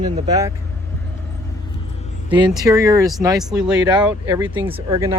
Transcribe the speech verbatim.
In the back, the interior is nicely laid out. Everything's ergonomic.